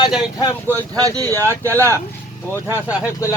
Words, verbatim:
गोइठा जी आज चला ओझा साहेब के